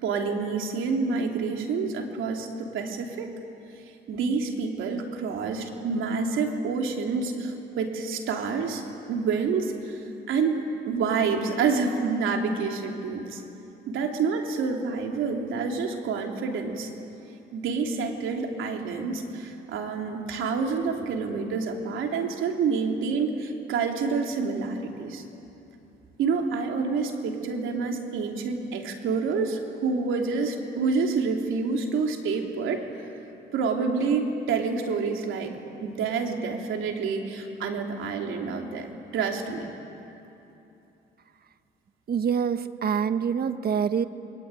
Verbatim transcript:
Polynesian migrations across the Pacific. These people crossed massive oceans with stars, winds, and vibes as of navigation tools. That's not survival, that's just confidence. They settled islands um, thousands of kilometers apart and still maintained cultural similarities. You know, I always picture them as ancient explorers who were just who just refused to stay put, probably telling stories like there's definitely another island out there. Trust me. Yes, and you know, there is